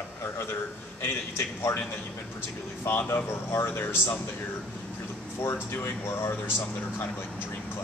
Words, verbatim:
Are, are there any that you've taken part in that you've been particularly fond of, or are there some that you're, you're looking forward to doing, or are there some that are kind of like dream class?